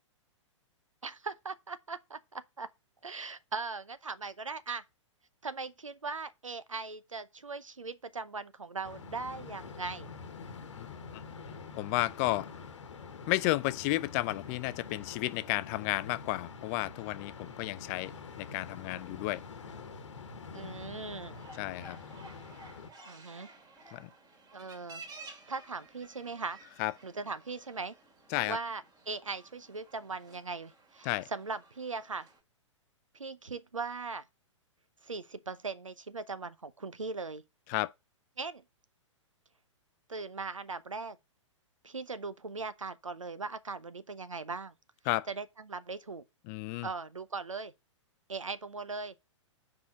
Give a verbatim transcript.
เออ งั้นถามใหม่ก็ได้อะ ทำไมคิดว่าเอไอจะช่วยชีวิตประจำวันของเราได้ยังไง? อืม ผมว่าก็ ไม่เชิงเป็นชีวิตประจำวันหรอกพี่ น่าจะเป็นชีวิตในการทำงานมากกว่า เพราะว่าทุกวันนี้ผมก็ยังใช้ในการทำงานอยู่ด้วย อืม ใช่ครับ อือฮึ มัน เออ ถ้าถามพี่ใช่ไหมคะ? ครับ หนูจะถามพี่ใช่ไหม? วใช่ครับ ่าเอไอช่วยชีวิตประจำวันยังไง? ใช่ สำหรับพี่อะค่ะ พี่คิดว่า สี่สิบเปอร์เซ็นต์ ในชีวิตประจำวันของคุณพี่เลย ครับ เช่น ตื่นมาอันดับแรก พี่จะดูภูมิอากาศก่อนเลยว่า อากาศวันนี้เป็นยังไงบ้าง ครับ จะได้ตั้งรับได้ถูก อืม เอ่อ ดูก่อนเลย เอไอประมวลเลย